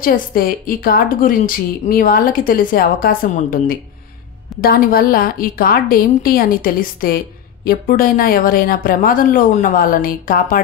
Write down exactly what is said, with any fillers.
చేస్తే ఈ కార్డు గురించి మీ వాళ్ళకి తెలిసే అవకాశం ఉంటుంది. దానివల్ల ఈ కార్డు ఏమిటి అని తెలిస్తే ఎప్పుడైనా ఎవరైనా ప్రమాదంలో ఉన్న వాళ్ళని కాపాడే